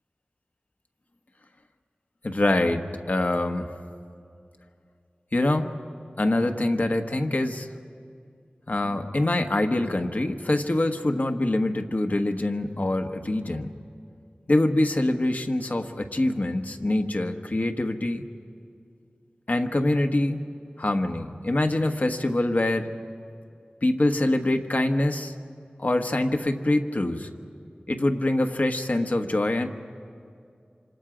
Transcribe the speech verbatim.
Right. Um, you know, another thing that I think is uh, in my ideal country, festivals would not be limited to religion or region. They would be celebrations of achievements, nature, creativity, and community harmony. Imagine a festival where people celebrate kindness or scientific breakthroughs. It would bring a fresh sense of joy and